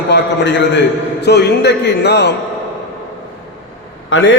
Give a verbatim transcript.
பார்க்க முடிகிறது. ஸோ இன்றைக்கு நாம் அநேக